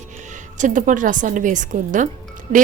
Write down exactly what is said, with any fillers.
చింతపండు రసాన్ని వేసుకుందాం.